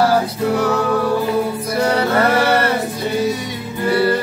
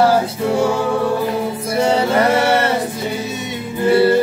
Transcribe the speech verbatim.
Celeste.